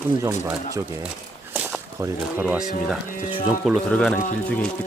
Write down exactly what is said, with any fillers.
분 정도 안쪽에 거리를 걸어왔습니다. 이제 주정골로 들어가는 길 중에 있기